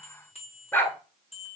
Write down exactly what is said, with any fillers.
(no speech)